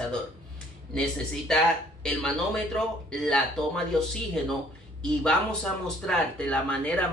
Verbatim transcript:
Necesita el manómetro, la toma de oxígeno, y vamos a mostrarte la manera